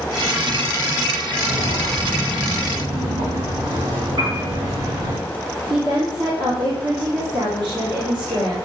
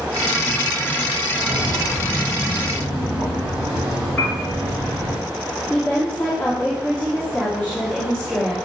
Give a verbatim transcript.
He then set up a printing establishment in Strand.